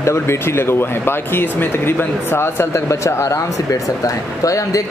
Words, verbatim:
Double battery लगा हुआ है। बाकी इसमें तकरीबन सात साल तक बच्चा आराम से बैठ सकता है। तो आइए हम देख